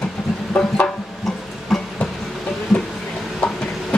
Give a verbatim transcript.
(no speech)